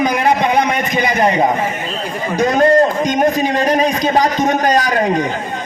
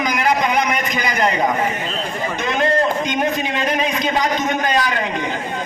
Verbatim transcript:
मंगरा पहला मैच खेला जाएगा। दोनों टीमों से निवेदन है इसके बाद तुरंत तैयार रहेंगे।